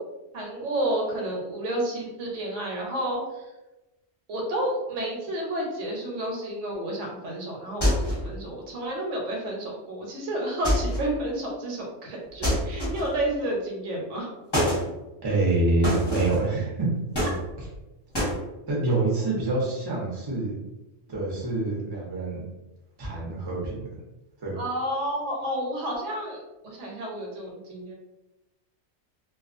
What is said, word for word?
谈过可能五六七次恋爱，然后我都每一次会结束都是因为我想分手，然后我提分手，我从来都没有被分手过。我其实很好奇被分手这种感觉，你有类似的经验吗？诶，没有诶。呃，有一次比较像是的是两个人谈和平的，对。哦哦，我好像我想一下，我有这种经验。